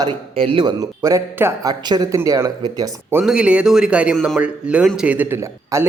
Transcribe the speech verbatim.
എല്ല് വന്നു. ഒരൊറ്റ അക്ഷരത്തിൻ്റെയാണ് വ്യത്യാസം. ഒന്നുകിൽ ഏതോ ഒരു കാര്യം നമ്മൾ ലേൺ ചെയ്തിട്ടില്ല, അല്ലെങ്കിൽ